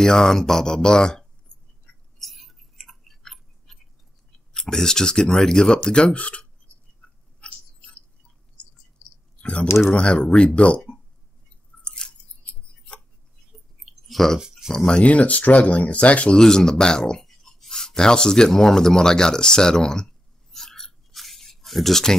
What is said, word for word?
on, blah, blah, blah. But it's just getting ready to give up the ghost. And I believe we're going to have it rebuilt. So my unit's struggling. It's actually losing the battle. The house is getting warmer than what I got it set on. It just can't